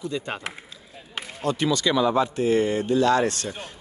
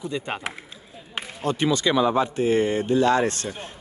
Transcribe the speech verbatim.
scudettata. Ottimo schema da parte dell'Ares.